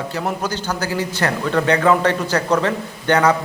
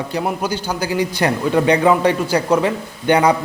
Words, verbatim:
কেমন প্রতিষ্ঠান থেকে নিচ্ছেন ওইটার ব্যাকগ্রাউন্ডটা একটু চেক করবেন, দেন আপনি